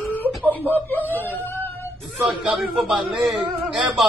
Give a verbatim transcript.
Oh my God. The sun got me for my leg and my